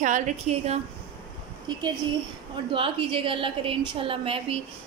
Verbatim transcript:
ख्याल रखिएगा, ठीक है जी। और दुआ कीजिएगा, अल्लाह करे इंशाल्लाह मैं भी